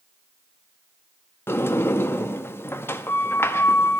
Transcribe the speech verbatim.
(no speech)